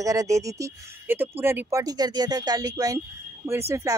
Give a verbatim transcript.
वगैरह दे दी थी। ये तो पूरा रिपोर्ट ही कर दिया था गार्लिक वाइन, मगर इसमें